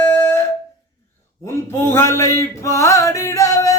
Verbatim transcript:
உன் புகழை பாடிடவே